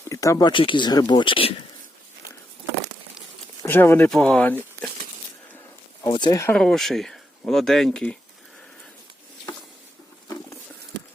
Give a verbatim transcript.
І там бачу якісь грибочки. Вже вони погані. А оцей хороший, молоденький.